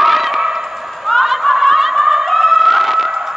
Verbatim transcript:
(no speech)